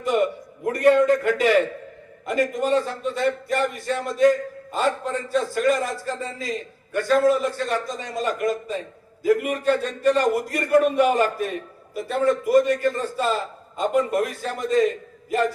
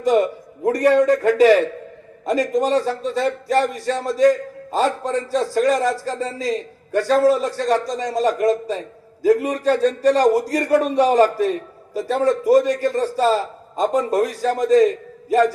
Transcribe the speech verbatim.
गुडघ्या एवढे खड्डे आहेत. आणि तुम्हाला सांगतो साहेब, त्या विषयामध्ये आजपर्यंतच्या सगळ्या राजकारण्यांनी कशामुळे लक्ष घातलं नाही मला कळत नाही. देगलूरच्या जनतेला उदगीरकडून जावं लागते, तर त्यामुळे तो देखील रस्ता आपण भविष्यामध्ये या